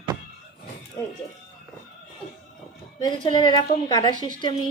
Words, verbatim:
এই যে মেজো ছেলের এরকম গার্ডার সিস্টেম